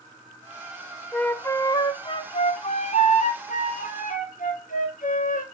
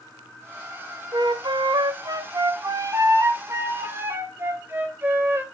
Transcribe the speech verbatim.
(no speech)